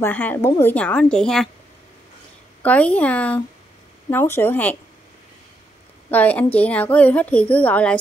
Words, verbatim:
và hai bốn lưỡi nhỏ anh chị ha. Gói uh, nấu sữa hạt. Rồi anh chị nào có yêu thích thì cứ gọi lại